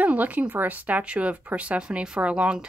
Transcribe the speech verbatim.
I've been looking for a statue of Persephone for a long